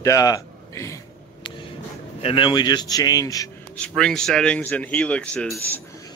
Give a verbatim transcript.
Uh, and then we just change spring settings and helixes